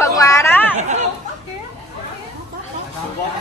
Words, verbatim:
Phần quà đó.